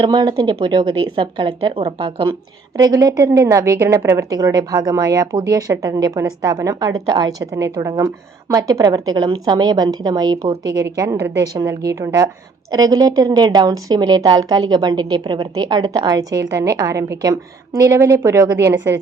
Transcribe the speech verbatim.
നിർമ്മാണത്തിന്റെ പുരോഗതി sub collector ഉറപ്പാക്കും. റെഗുലേറ്ററിന്റെ നവീകരണ പ്രവൃത്തികളുടെ ഭാഗമായ പുതിയ ഷട്ടറിന്റെ പുനഃസ്ഥാപനം അടുത്ത ആഴ്ച തന്നെ തുടങ്ങും. മറ്റ് പ്രവൃത്തികളും സമയബന്ധിതമായി പൂർത്തീകരിക്കാൻ നിർദ്ദേശം നൽകിയിട്ടുണ്ട്. റെഗുലേറ്ററിന്റെ ഡൗൺസ്ട്രീമിലെ താൽക്കാലിക ബണ്ടിന്റെ പ്രവൃത്തി അടുത്ത ആഴ്ചയിൽ തന്നെ ആരംഭിക്കും. നിലവിലെ പുരോഗതി അനുസരിച്ച്